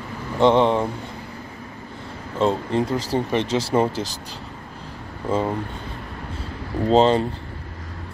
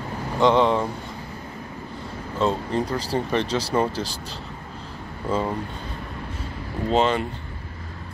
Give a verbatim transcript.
Um, oh, interesting, I just noticed um, one